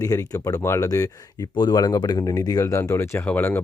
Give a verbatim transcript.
அதிகரிக்கப்படுமா அல்லது இப்போது வழங்கப்படுகின்ற நிதிகள் தான் தொடர்ச்சியாக வழங்க